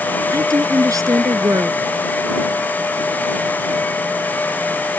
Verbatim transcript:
I don't understand a word.